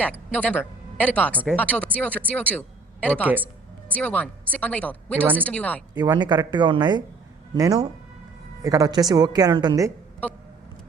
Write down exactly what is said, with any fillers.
Back. November. Edit box. Okay. October zero three zero two. Edit okay. box. zero one. Unlabeled. Windows System U I. ఇవన్నీ కరెక్ట్గా ఉన్నాయి. నేను ఇక్కడ వచ్చేసి okay అని ఉంటుంది.